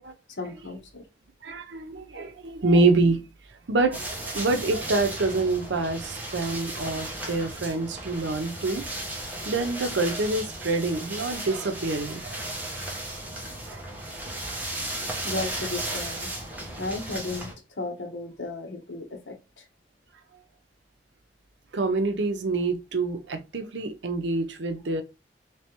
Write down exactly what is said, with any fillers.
somehow. So maybe. But what if that cousin pass them off their friends to learn too? Then the culture is spreading, not disappearing. That's a good point. I hadn't thought about the ripple effect. Communities need to actively engage with their